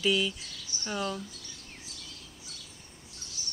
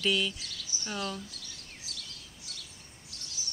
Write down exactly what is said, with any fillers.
the uh,